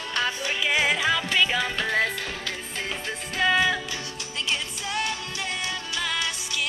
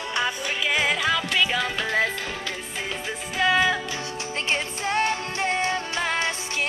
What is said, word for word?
I forget how big I'm blessed. This is the stuff that gets under my skin.